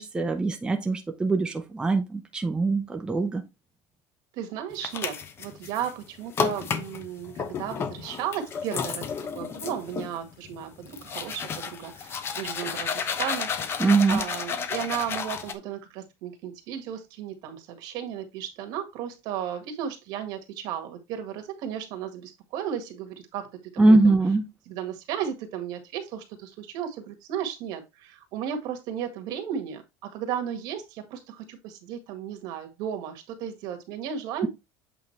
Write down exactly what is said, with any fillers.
объяснять им, что ты будешь оффлайн, там, почему, как долго? Ты знаешь, нет. Вот я почему-то, м, когда возвращалась первый раз, такое было, у меня тоже моя подруга, хорошая подруга, мы живем в разных странах, Мгм. а, и она моя там, вот она как раз таки мне какие-нибудь видео скинет, там сообщения напишет, и она просто видела, что я не отвечала. Вот первые разы, конечно, она забеспокоилась и говорит, как-то ты такой там Мгм. всегда на связи, ты там не ответил, что-то случилось. Я говорю, ты знаешь, нет, у меня просто нет времени, а когда оно есть, я просто хочу посидеть там, не знаю, дома, что-то сделать. У меня нет желания